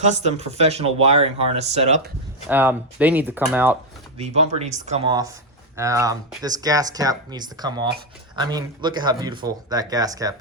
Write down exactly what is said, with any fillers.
custom professional wiring harness setup. Um, they need to come out. The bumper needs to come off. Um, this gas cap needs to come off. I mean, look at how beautiful that gas cap